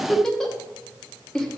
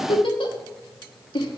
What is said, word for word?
(no speech)